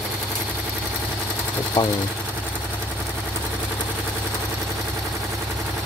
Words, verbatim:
ปัง